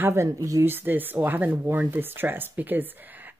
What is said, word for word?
haven't used this or haven't worn this dress, because